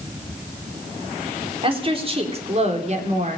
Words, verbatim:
Esther's cheeks glowed yet more.